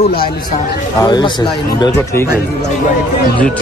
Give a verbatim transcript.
बिल्कुल ठीक है जी।